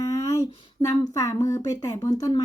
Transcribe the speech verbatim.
นำฝ่ามือไปแตะบนต้นไม้